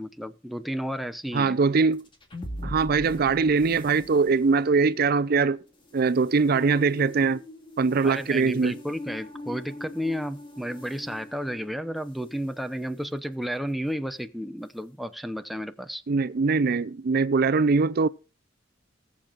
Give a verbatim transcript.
मतलब दो तीन और ऐसी हाँ हैं। दो तीन हाँ भाई, जब गाड़ी लेनी है भाई तो एक मैं तो यही कह रहा हूँ कि यार अ, दो तीन गाड़ियां देख लेते हैं पंद्रह अरे लाख की नहीं नहीं रेंज में। बिल्कुल कहे- कोई दिक्कत नहीं है। आप बड़ी बड़ी सहायता हो जाएगी भैया अगर आप दो तीन बता देंगे। हम तो सोचे बुलेरो नहीं हुई, बस एक मतलब ऑप्शन बचा है मेरे पास। नहीं नहीं नहीं नहीं, बोलेरो नियो तो